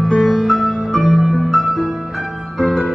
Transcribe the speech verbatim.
(no speech)